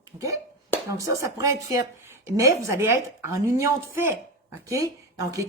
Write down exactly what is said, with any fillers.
OK? Donc ça, ça pourrait être fait. Mais vous allez être en union de fait. OK? Donc,